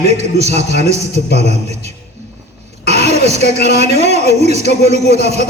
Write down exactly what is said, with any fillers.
ቅዱሳት አንስት ትባላለች። ዓርብ እስከ ቀራንዮ እሁድ እስከ ጎልጎታ ፈታ